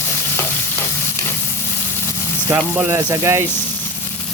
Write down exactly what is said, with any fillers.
Scramble na siya guys.